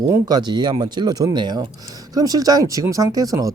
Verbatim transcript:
모음까지 한번 찔러줬네요. 그럼 실장님 지금 상태에서는